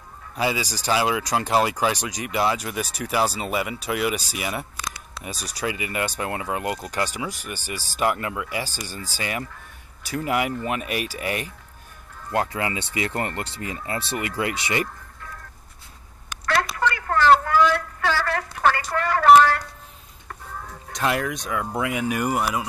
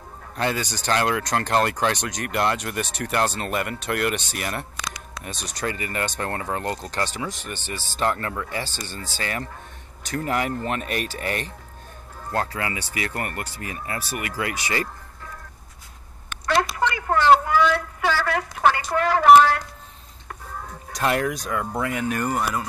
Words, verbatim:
Hi, this is Tyler at Troncalli Chrysler Jeep Dodge with this two thousand eleven Toyota Sienna. This was traded into us by one of our local customers. This is stock number S as in Sam, two nine one eight A. Walked around this vehicle and it looks to be in absolutely great shape. twenty-four oh one, service twenty-four oh one. Tires are brand new. I don't know.